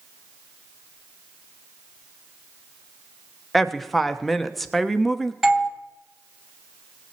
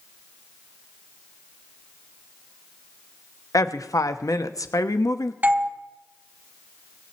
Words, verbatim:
every five minutes by removing